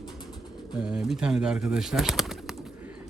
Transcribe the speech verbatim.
Ee, bir tane de arkadaşlar